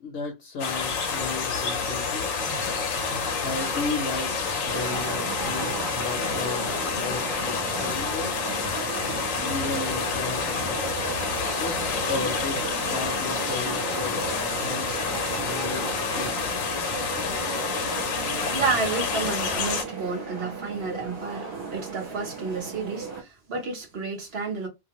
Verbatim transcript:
That sounds very comforting. I do like very much more about our holiday, even when it's a bit party for us. Yeah, I recommend Mistborn, the Final Empire. It's the first in the series, but it's great standalone.